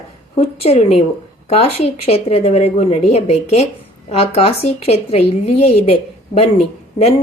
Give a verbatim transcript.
ಹುಚ್ಚರು ನೀವು, ಕಾಶಿ ಕ್ಷೇತ್ರದವರೆಗೂ ನಡೆಯಬೇಕೆ? ಆ ಕಾಶಿ ಕ್ಷೇತ್ರ ಇಲ್ಲಿಯೇ ಇದೆ, ಬನ್ನಿ, ನನ್ನ